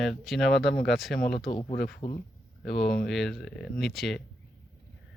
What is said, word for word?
চীনাবাদাম গাছে মূলত উপরে ফুল এবং এর নিচে